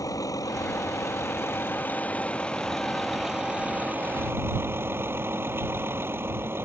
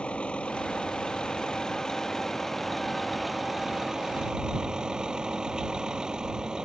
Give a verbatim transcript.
(no speech)